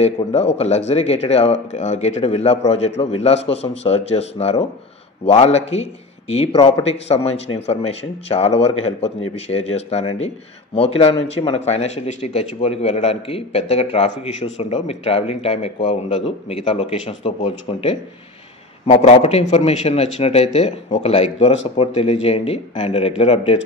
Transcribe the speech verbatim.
లేకుండా ఒక luxury gated gated villa ప్రాజెక్ట్లో విల్లాస్ కోసం సర్చ్ చేస్తున్నారో వాళ్ళకి ఈ ప్రాపర్టీకి సంబంధించిన ఇన్ఫర్మేషన్ చాలా వరకు హెల్ప్ అవుతుందని చెప్పి షేర్ చేస్తున్నానండి. మోకిలా నుంచి మనకు ఫైనాన్షియల్ డిస్ట్రిక్ట్ గచ్చిబౌలికి వెళ్ళడానికి పెద్దగా ట్రాఫిక్ ఇష్యూస్ ఉండవు, మీకు ట్రావెలింగ్ టైం ఎక్కువ ఉండదు మిగతా లొకేషన్స్తో పోల్చుకుంటే. మా ప్రాపర్టీ ఇన్ఫర్మేషన్ నచ్చినట్టయితే ఒక లైక్ ద్వారా సపోర్ట్ తెలియజేయండి అండ్ రెగ్యులర్ అప్డేట్స్